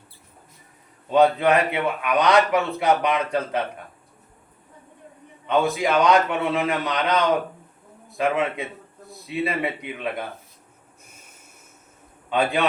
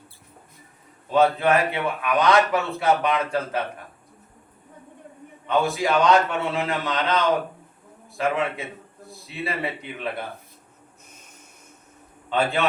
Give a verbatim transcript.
वह जो है कि वो आवाज़ पर उसका बाण चलता था और उसी आवाज़ पर उन्होंने मारा और श्रवण के सीने में तीर लगा और जो